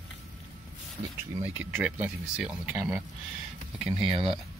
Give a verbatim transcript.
literally make it drip. I don't know if you can see it on the camera. Look in here, look.